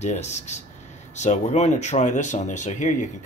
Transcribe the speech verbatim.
discs. So we're going to try this on there. So here you can